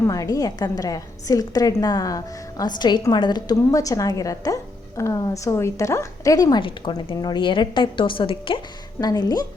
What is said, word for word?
ಮಾಡಿ, ಯಾಕಂದರೆ ಸಿಲ್ಕ್ ಥ್ರೆಡ್ನ ಸ್ಟ್ರೈಟ್ ಮಾಡಿದ್ರೆ ತುಂಬ ಚೆನ್ನಾಗಿರುತ್ತೆ. ಸೊ ಈ ಥರ ರೆಡಿ ಮಾಡಿ ಇಟ್ಕೊಂಡಿದ್ದೀನಿ ನೋಡಿ. ಎರಡು ಟೈಪ್ ತೋರಿಸೋದಕ್ಕೆ ನಾನಿಲ್ಲಿ